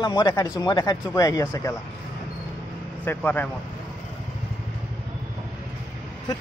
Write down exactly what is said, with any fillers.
মই দেখা দিছোঁ মই দেখা দিছোঁ কৈ আহি আছে কেলা চেক কৰা টাইমত